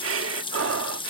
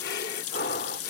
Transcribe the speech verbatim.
(no speech)